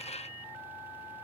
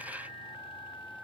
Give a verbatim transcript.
(no speech)